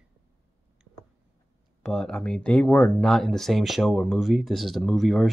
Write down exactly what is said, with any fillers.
But, I mean, they were not in the same show or movie. This is the movie version.